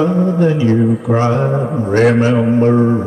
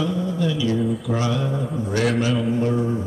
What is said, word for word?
And you cry, remember